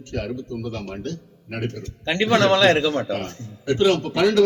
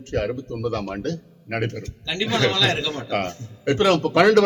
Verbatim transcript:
அறுபத்தி ஒன்பதாம் ஆண்டு நடைபெறும். கண்டிப்பா நம்ம எல்லாம் இருக்க மாட்டோம். பன்னெண்டு